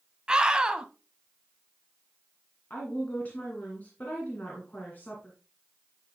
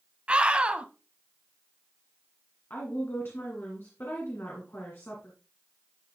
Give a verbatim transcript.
Ah! I will go to my rooms, but I do not require supper.